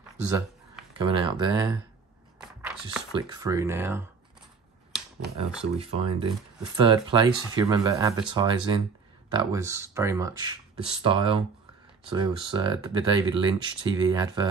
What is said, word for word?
coming out there. Just flick through now. What else are we finding? The third place, if you remember advertising, that was very much the style. So it was uh, the David Lynch T V advert.